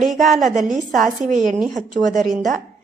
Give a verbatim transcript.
ಚಳಿಗಾಲದಲ್ಲಿ ಸಾಸಿವೆ ಎಣ್ಣೆ ಹಚ್ಚುವುದರಿಂದ